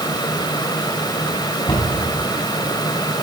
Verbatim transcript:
(no speech)